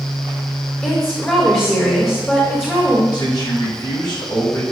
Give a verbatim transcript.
It's rather serious, but it's rather... Since you refuse to open